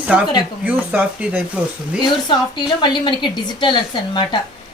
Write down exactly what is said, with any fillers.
Soft pure softy type లో వస్తుంది. Pure సాఫ్టీలో మళ్ళీ మనకి డిజిటల్ అన్నమాట.